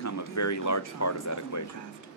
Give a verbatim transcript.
become a very large part of that equation.